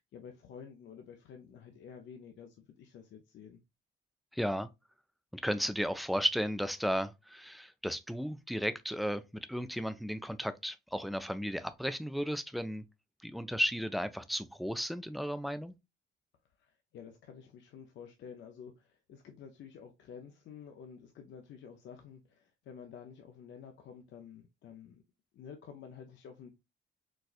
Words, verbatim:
Ja, bei Freunden oder bei Fremden halt eher weniger, so würde ich das jetzt sehen. Ja. Und könntest du dir auch vorstellen, dass da dass du direkt, äh, mit irgendjemandem den Kontakt auch in der Familie abbrechen würdest, wenn die Unterschiede da einfach zu groß sind in eurer Meinung? Ja, das kann ich mir schon vorstellen. Also, es gibt natürlich auch Grenzen und es gibt natürlich auch Sachen, wenn man da nicht auf 'n Nenner kommt, dann dann, ne, kommt man halt nicht auf 'n